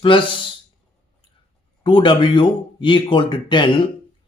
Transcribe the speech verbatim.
plus two w equal to ten